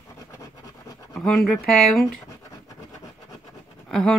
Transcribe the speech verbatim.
a hundred pound, a hundred